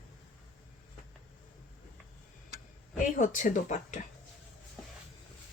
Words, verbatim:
এই হচ্ছে দোপাট্টা।